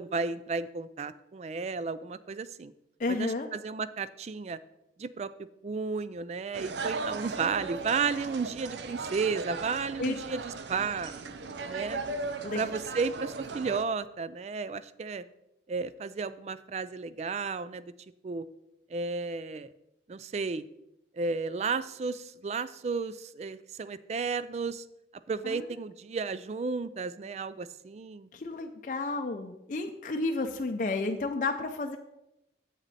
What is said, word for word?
vai entrar em contato com ela, alguma coisa assim. Mas acho que Aham. fazer uma cartinha de próprio punho, né, e põe lá um vale, vale um dia de princesa, vale um dia de spa, né, pra você e pra sua filhota, né. Eu acho que é é fazer alguma frase legal, né, do tipo, eh, não sei, eh, laços laços, eh, que são eternos, aproveitem o Ah. dia juntas, né, algo assim. Que legal! Incrível a sua ideia, então dá pra fazer